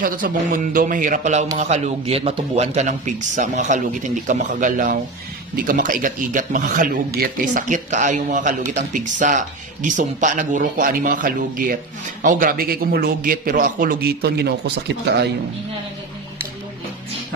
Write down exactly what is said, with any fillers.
Shoutout sa buong mundo, mahirap pala mga kalugit, matubuan ka ng pigsa, mga kalugit, hindi ka makagalaw, hindi ka makaigat-igat mga kalugit, kay sakit ka ayaw mga kalugit ang pigsa, gisumpa na guro ko ani mga kalugit. Ako grabe kay kumulugit, pero ako lugiton, ginoo ko sakit ka ayaw.